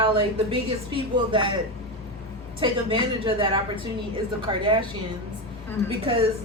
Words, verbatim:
Like the biggest people that take advantage of that opportunity is the Kardashians, mm-hmm. because